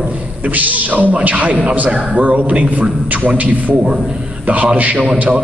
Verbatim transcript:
There was so much hype. I was like, we're opening for twenty-four, the hottest show on television.